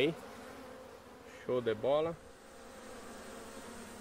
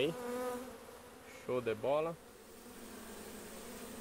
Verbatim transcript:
Show de bola.